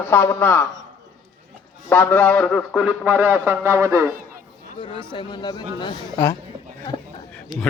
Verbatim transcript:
सामना बांद्रा वर्सेस कुलित मारे या संघामध्ये